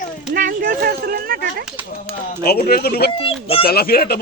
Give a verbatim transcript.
নাঙ্গেল ছাড়ছিলেন না কাকা?